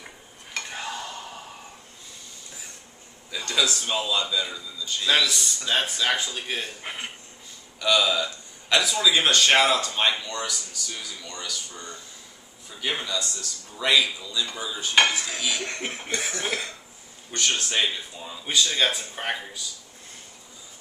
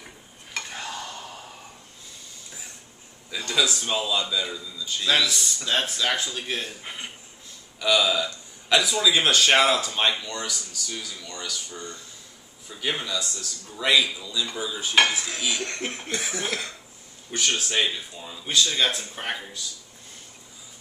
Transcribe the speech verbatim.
It does smell a lot better than the cheese. That is, that's actually good. Uh, I just want to give a shout out to Mike Morris and Susie Morris for for giving us this great Limburger she used to eat. We should have saved it for them. We should have got some crackers.